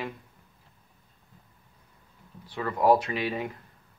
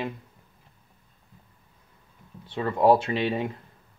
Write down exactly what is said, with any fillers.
sort of alternating.